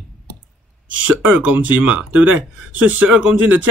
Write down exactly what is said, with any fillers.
十二公斤嘛，对不对？所以十二公斤的价